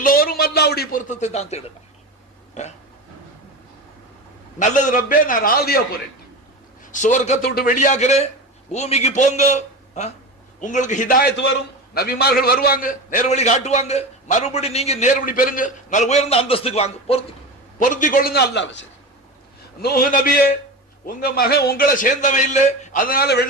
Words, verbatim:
எல்லோரும் அல்லாஹ்வுடைய பொருத்தத்தை தான் தேடுனாங்க. நல்லது ரப்பே, நான் ராதியா போறேன், சுவர்க்கத்தை விட்டு வெளியாக்குறேன், பூமிக்கு போங்க, உங்களுக்கு ஹிதாயத் வரும், நபிமார்கள் வருவாங்க, நேர்வழி காட்டுவாங்க, மறுபடி நீங்க நேர்வழி பெறுங்க, நல்ல உயர்ந்த அந்தஸ்துக்கு வாங்க, பொருத்தி பொருத்தி கொள்ளுங்க. அல்லாஹ் சரி, நூஹ் நபியே உங்க மகன் உங்களை சேர்ந்தவன் இல்லை, அதனால